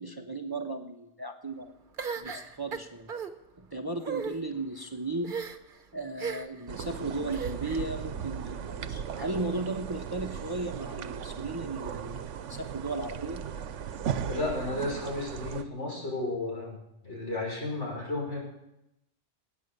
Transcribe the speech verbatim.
اللي شغالين بره واللي قاعدين بره باستفاضه شويه. انت برضه بتقول لي ان السنيين آه اللي سافروا دول اوروبيه ممكن، هل الموضوع ده ممكن يختلف شويه مع المسلمين اللي سافروا دول عربيه؟ لا، انا ليا اصحابي سنيين في مصر واللي عايشين مع اهلهم هنا.